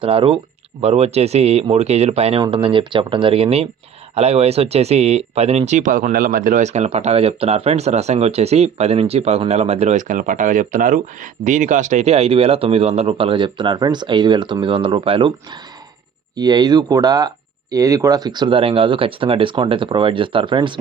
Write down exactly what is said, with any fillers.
చెప్తున్నారు. బరువు వచ్చేసి మూడు కేజీల పైనే ఉంటుందని చెప్పి చెప్పడం జరిగింది. అలాగే వయసు వచ్చేసి పది నుంచి పదకొండు నెలల మధ్యలో వయసు కలిగిన పట్టాగా చెప్తున్నారు ఫ్రెండ్స్. రసంగా వచ్చేసి పది నుంచి పదకొండు నెలల మధ్యలో వయసు కలిగిన పట్టాగా చెప్తున్నారు. దీని కాస్ట్ అయితే ఐదు వేల తొమ్మిది వందల రూపాయలుగా చెప్తున్నారు ఫ్రెండ్స్. ఐదు వేల తొమ్మిది వందల రూపాయలు. ఈ ఐదు కూడా ఏది కూడా ఫిక్స్డ్ ధర ఏం కాదు, ఖచ్చితంగా డిస్కౌంట్ అయితే ప్రొవైడ్ చేస్తారు ఫ్రెండ్స్.